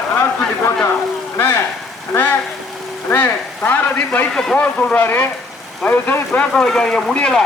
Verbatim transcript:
கால்குட்டி போட்டா அண்ணே அண்ணே அண்ணே சாரதி பைக்க போக சொல்றாரு. தயவு செய்து பேச வைக்காதீங்க, முடியல.